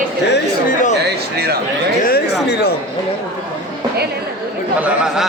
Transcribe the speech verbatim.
Jai Sriram Jai Sriram Jai Sriram